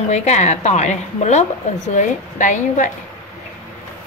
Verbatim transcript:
với cả tỏi này, một lớp ở dưới đáy như vậy.